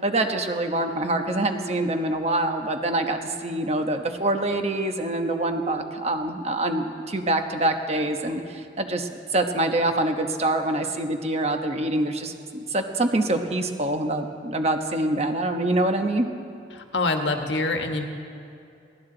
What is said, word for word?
But that just really warmed my heart because I hadn't seen them in a while. But then I got to see, you know, the, the four ladies and then the one buck um, on two back-to-back days, and that just sets my day off on a good start when I see the deer out there eating. There's just something so peaceful about, about seeing that. I don't know, you know what I mean? Oh, I love deer, and you